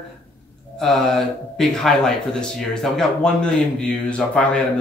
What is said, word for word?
uh, big highlight for this year is that we got one million views. I finally had a million